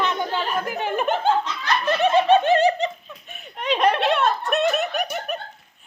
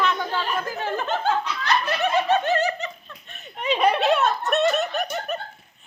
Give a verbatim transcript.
ভালো জন্মদিন হলো। এই হেভি হচ্ছে।